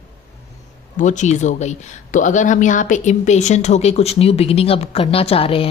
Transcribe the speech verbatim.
वो चीज़ हो गई। तो अगर हम यहाँ पे इम्पेशेंट होके कुछ न्यू बिगिनिंग अब करना चाह रहे हैं